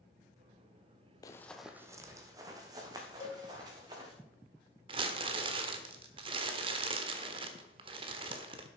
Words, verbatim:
(no speech)